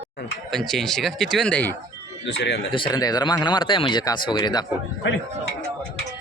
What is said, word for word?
पंच्याऐंशी का किती वेंदा ही दुसऱ्यांदा दुसऱ्यांदा जरा मागणं मारताय म्हणजे कास वगैरे दाखवू